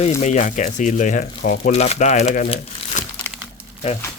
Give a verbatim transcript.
เฮ้ยไม่อยากแกะซีนเลยฮะขอคนรับได้แล้วกันฮะ